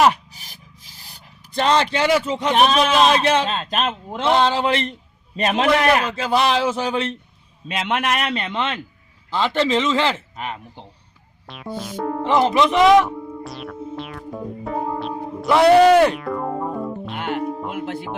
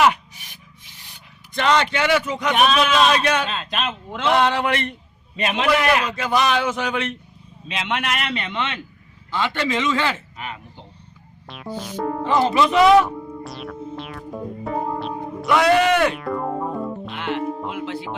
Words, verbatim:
ચા ક્યારે ચોખા સમજવા ગયા ચા ઓરો આરા વળી મહેમાન આયા કે વા આવ્યો છે વળી મહેમાન આયા મહેમાન આ તે મેલું હેડ હા હું કહું અરે હોબળો છો લાય હા બોલ પછી